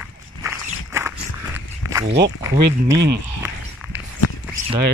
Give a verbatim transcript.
Walk with me. Dahil